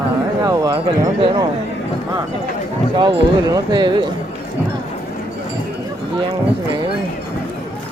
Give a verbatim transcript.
Ah, ya va, que no sé, no. Sao bữa rồi nó phê đấy. Giang nó sẽ